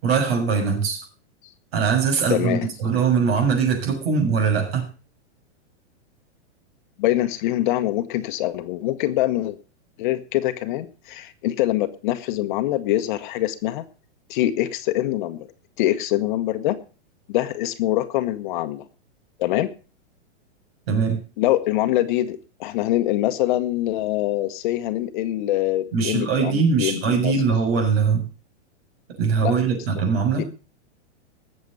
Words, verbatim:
ورايح على الباينانس. انا عايز اسال، تمام. اقول لهم المعامله دي جات لكم ولا لا؟ باينانس ليهم دعم وممكن تسألهم، وممكن بقى من غير كده كمان. انت لما بتنفذ المعاملة بيظهر حاجة اسمها تي اكس ان نمبر. تي اكس ان نمبر ده ده اسمه رقم المعاملة. تمام. تمام. لو المعاملة دي احنا هننقل مثلا، سي هننقل مش بي ان الاي بي عن دي بي مش ان الاي بي دي اللي مثلا. هو ال- الهويه لا بتاعت اسمه المعامله؟